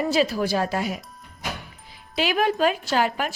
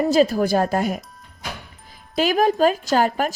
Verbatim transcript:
रंजित हो जाता है। टेबल पर चार पांच